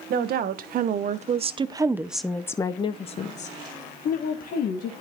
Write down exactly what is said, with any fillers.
No doubt Kenilworth was stupendous in its magnificence, and it will pay you to